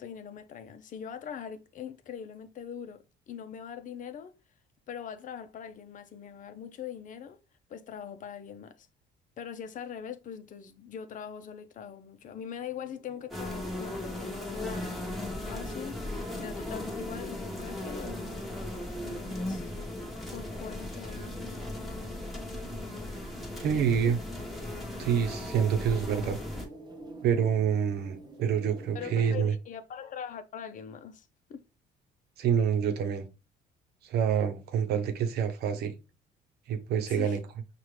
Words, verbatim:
dinero me traigan. Si yo voy a trabajar increíblemente duro y no me va a dar dinero, pero voy a trabajar para alguien más y me va a dar mucho dinero, pues trabajo para alguien más. Pero si es al revés, pues entonces yo trabajo solo y trabajo mucho. A mí me da igual si tengo que trabajar fácil, me da totalmente igual. Sí, sí, siento que eso es verdad. Pero, pero yo creo Pero que es me- preferiría para trabajar para alguien más. sí, no, yo también. O sea, con tal de que sea fácil y pues se gane Sí,